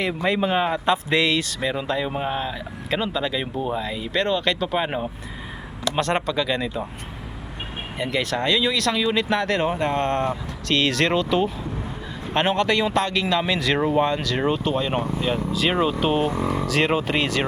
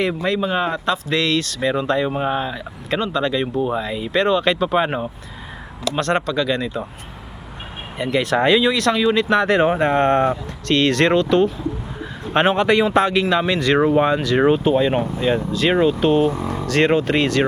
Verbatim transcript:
May mga tough days, meron tayong mga ganun talaga yung buhay. Pero kahit pa paano, masarap pagka ganito. Yan guys ha. Yun yung isang unit natin oh, na si zero two. Anong kata yung tagging namin? zero one, zero two, ayun oh. Ayan, zero two, zero three, zero